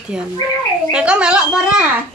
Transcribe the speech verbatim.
tiền. Cái có mẹ lọ vào ra.